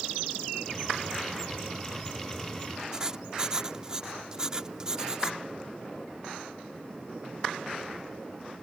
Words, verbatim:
(no speech)